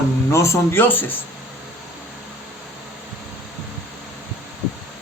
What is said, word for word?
no son dioses.